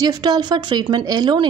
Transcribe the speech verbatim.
Gift alpha treatment alone